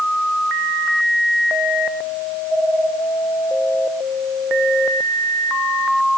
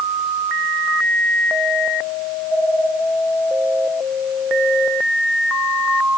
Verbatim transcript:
(no speech)